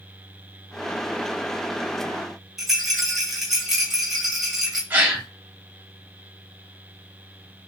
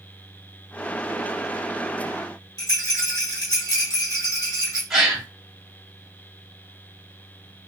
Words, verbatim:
(no speech)